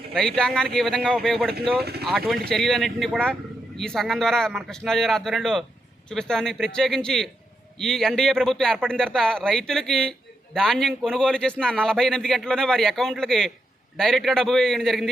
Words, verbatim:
రైతాంగానికి ఏ విధంగా ఉపయోగపడుతుందో అటువంటి చర్యలన్నింటినీ కూడా ఈ సంఘం ద్వారా మన కృష్ణరాజు గారి ఆధ్వర్యంలో చూపిస్తామని, ప్రత్యేకించి ఈ ఎన్డీఏ ప్రభుత్వం ఏర్పడిన తర్వాత రైతులకి ధాన్యం కొనుగోలు చేసిన నలభై ఎనిమిది గంటల్లోనే వారి అకౌంట్లకి డైరెక్ట్గా డబ్బు వేయడం జరిగింది.